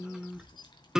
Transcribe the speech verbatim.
(no speech)